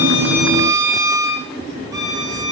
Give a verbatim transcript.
(no speech)